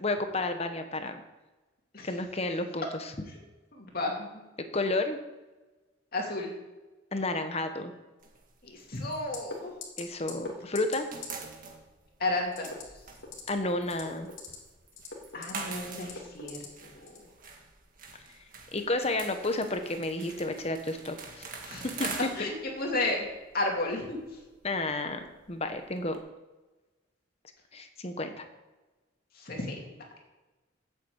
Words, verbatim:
Voy a ocupar Albania para que nos queden los puntos. Va. El color. Azul. Anaranjado. Eso. Eso. Fruta. Arándano. Anona. Ah, no es cierto. Y cosa ya no puse porque me dijiste bachillerato stop. Yo puse árbol. Ah, vale, tengo cincuenta. sesenta.